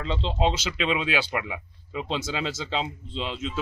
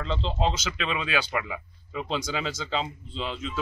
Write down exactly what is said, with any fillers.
तो August September मध्ये यास पडला. पंचनाम्याचं काम युद्ध